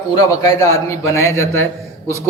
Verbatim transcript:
पूरा बाकायदा आदमी बनाया जाता है, उसको